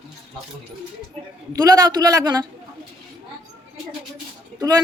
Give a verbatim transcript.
তুলো দাও, তুলো লাগবে না, তুলো